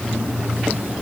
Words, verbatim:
(no speech)